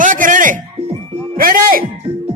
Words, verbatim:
Okay, ready? Ready?